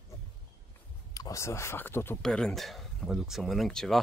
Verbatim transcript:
O să fac totul pe rând. Mă duc să mănânc ceva